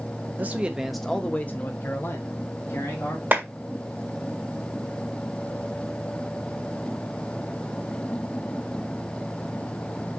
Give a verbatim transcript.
Thus we advanced all the way to North Carolina, carrying our